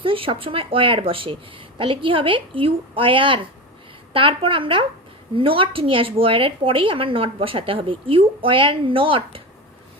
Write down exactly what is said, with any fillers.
সবসময় ওয়ার বসে, তাহলে কি হবে ইউ ওয়ার, তারপর আমরা নট নিয়ে আসবো, ওয়ারের পরেই আমার নট বসাতে হবে, ইউ ওয়ার নট,